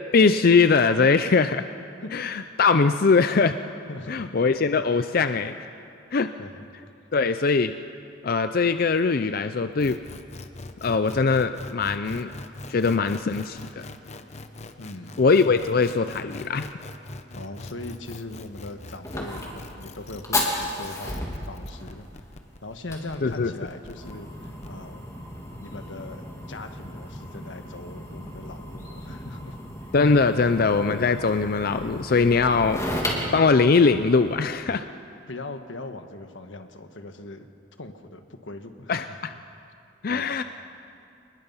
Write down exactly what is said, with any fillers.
必须的，这个道明寺，我以前的偶像哎。对，所以呃，这一个日语来说，对，呃，我真的蛮觉得蛮神奇的。嗯，我以为只会说台语啦。哦，所以其实我们的长辈也都会互相说他们的方式，然后现在这样看起来就是，呃，你们的家庭是正在走我们的老路。真的真的，我们在走你们老路，所以你要帮我领一领路啊。不要不要往这个方向走，这个是痛苦的不归路。